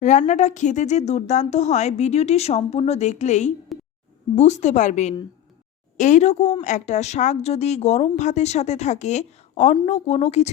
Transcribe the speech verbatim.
রান্নাটা খেতে যে দুর্দান্ত হয় ভিডিওটি সম্পূর্ণ দেখলেই বুঝতে পারবেন। এই রকম একটা শাক যদি গরম ভাতের সাথে থাকে অন্য কোনো কিছু